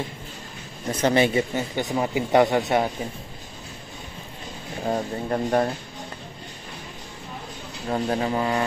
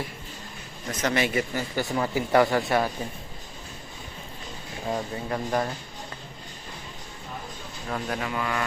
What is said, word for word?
Nasa may gitna sa mga ten thousand sa atin. Grabe, ang ganda, no? Ganda ng mga